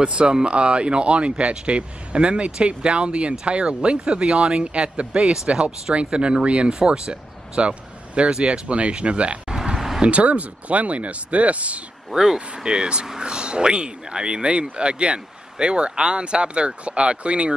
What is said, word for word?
with some uh, you know, awning patch tape, and then they tape down the entire length of the awning at the base to help strengthen and reinforce it. So there's the explanation of that. In terms of cleanliness, this roof is clean. I mean, they, again, they were on top of their uh, cleaning